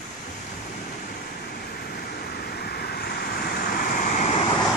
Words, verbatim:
(no speech)